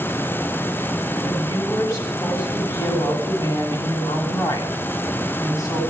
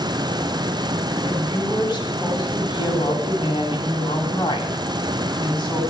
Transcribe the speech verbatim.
The viewers closest to your local band will vote right. And so